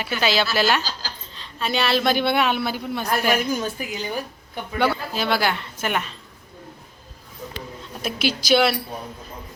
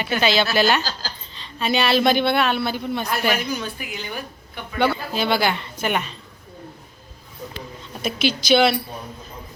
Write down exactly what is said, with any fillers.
ताई आपल्याला. आणि अलमारी बघा, अलमारी पण मस्त आहे, मस्त गेले बघ. हे बघा, चला आता किचन